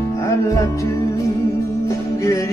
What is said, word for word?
I'd love to get